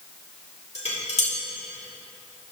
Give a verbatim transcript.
(no speech)